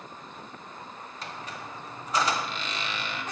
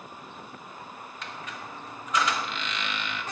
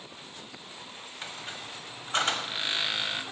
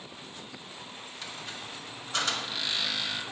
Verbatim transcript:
(no speech)